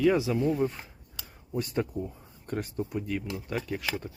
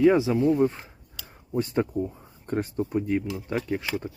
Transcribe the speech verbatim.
Я замовив ось таку крестоподібну, так, якщо так